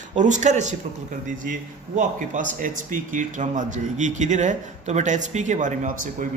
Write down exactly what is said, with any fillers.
और उसका रेसिप्रोकल कर दीजिए, वो आपके पास एच पी की टर्म आ जाएगी। क्लियर है? तो बेटा एच पी के बारे में आपसे कोई